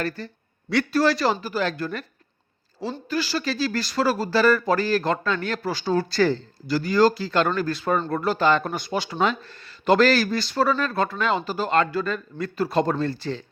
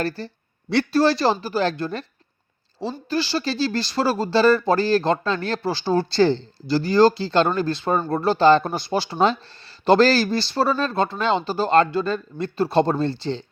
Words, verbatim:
বাড়িতে মৃত্যু হয়েছে অন্তত একজনের। উনত্রিশশো কেজি বিস্ফোরক উদ্ধারের পরে এই ঘটনা নিয়ে প্রশ্ন উঠছে, যদিও কী কারণে বিস্ফোরণ ঘটলো তা এখনও স্পষ্ট নয়। তবে এই বিস্ফোরণের ঘটনায় অন্তত আটজনের মৃত্যুর খবর মিলছে।